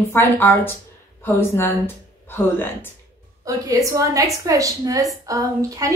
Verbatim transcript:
Fine art, Poznan, Poland. Okay, so our next question is, um, can